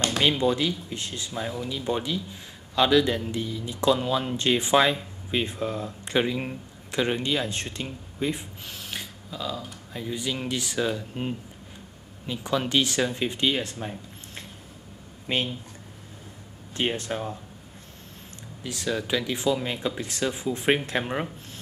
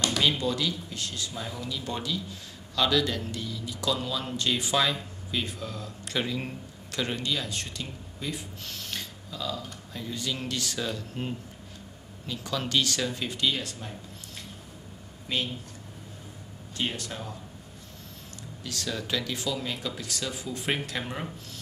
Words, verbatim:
my main body, which is my only body other than the Nikon one J five with uh, current, currently I'm shooting with. uh, I'm using this uh, Nikon D seven fifty as my main D S L R. This uh, twenty-four megapixel full frame camera.